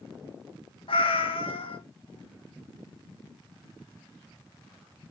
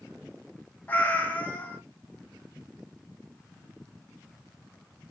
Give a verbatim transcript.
(no speech)